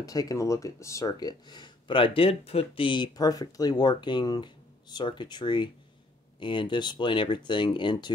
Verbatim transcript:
taking a look at the circuit. But I did put the perfectly working circuitry and display and everything into